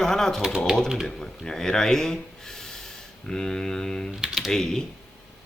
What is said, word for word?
하나 더 넣어주면 되는 거예요. 그냥 li 음, a